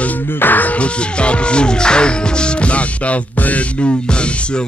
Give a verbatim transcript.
Niggas, look at Doctor Who's over. Knocked off brand new ninety-seven.